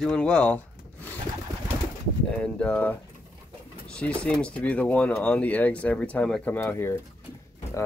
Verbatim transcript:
doing well, and uh, she seems to be the one on the eggs every time I come out here.